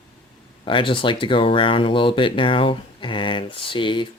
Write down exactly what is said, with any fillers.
I just like to go around a little bit now and see